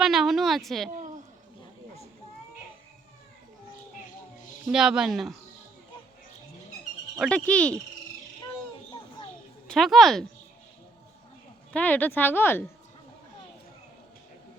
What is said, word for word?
পানা হনু আছে যাবার না ওটা কি ছাগল তাই ওটা ছাগল